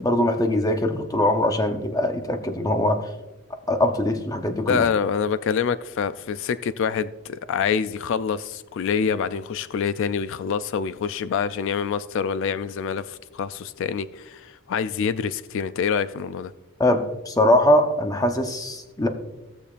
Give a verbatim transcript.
برضه محتاج يذاكر طول عمره عشان يبقى يتأكد ان هو اب تو ديت في الحاجات دي لا، كلها. انا انا بكلمك ف- في سكة واحد عايز يخلص كلية، بعدين يخش كلية تاني ويخلصها ويخش بقى عشان يعمل ماستر ولا يعمل زمالة في تخصص تاني، وعايز يدرس كتير. انت ايه رأيك في الموضوع ده؟ أه بصراحة انا حاسس لا،